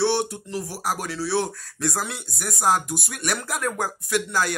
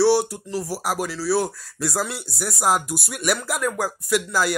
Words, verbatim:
yo, tout nouveau abonné nous yo. Mes amis, c'est ça tout de suite. L'aime garder fait na